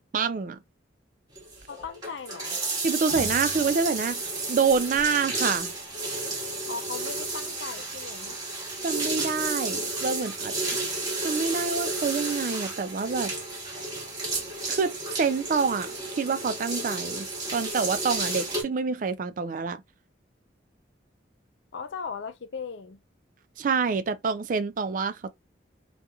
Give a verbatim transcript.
ปั้งอะเขาตั้งใจเหรอปิดประตูใส่หน้าคือไม่ใช่ใส่หน้าโดนหน้าค่ะอ๋อเขาไม่ได้ตั้งใจใช่ไหมจำไม่ได้เราเหมือนจำไม่ได้ว่าเขายังไงอะแต่ว่าแบบคือเซนตองอะคิดว่าเขาตั้งใจตอนแต่ว่าตองอะเด็กซึ่งไม่มีใครฟังตองแล้วล่ะอ๋อจะบอกว่าเราคิดเองใช่แต่ตองเซนตองว่าเขา